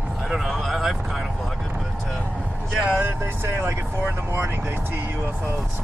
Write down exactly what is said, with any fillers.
I don't know. I, I've kind of vlogged it, but uh, yeah, they say like at four in the morning they see U F Os.